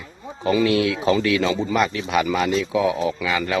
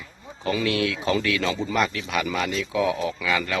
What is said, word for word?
ของนี้ของดีหนองบุญมากที่ผ่านมานี้ก็ออกงานแล้ว